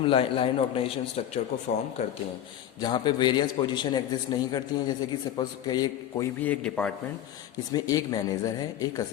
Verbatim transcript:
Line organisation structure को form करते हैं जहाँ पे वेरियस पोजीशन एग्जिस्ट नहीं करती हैं। जैसे कि सपोज कि कोई भी एक डिपार्टमेंट, इसमें एक मैनेजर है, एक